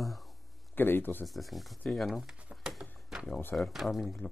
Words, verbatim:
créditos este es en castellano. Y vamos a ver, ah, miren, lo